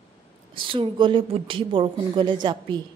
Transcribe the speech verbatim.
চুৰ গ'লে বুদ্ধি বৰষুণ গ'লে জাপি